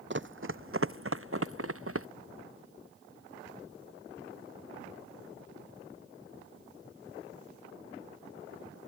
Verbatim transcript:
(no speech)